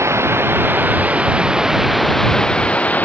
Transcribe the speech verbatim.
(no speech)